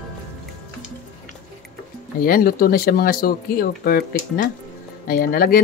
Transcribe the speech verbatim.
Ayan, luto na siya mga suki. Oh, perfect na. Ayan, nalagyan